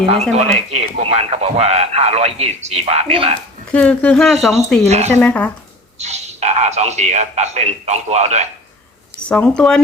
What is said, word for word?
สามตัวเลขที่กุมารเขาบอกว่าห้าร้อยยี่สิบสี่บาทเนี่ยนะคือคือห้าสองสี่เลยใช่ไหมคะห้าสองสี่ตัดเป็นสองตัวเอาด้วยสองตัว